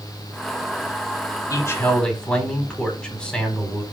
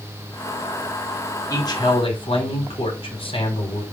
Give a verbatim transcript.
Each held a flaming torch of sandalwood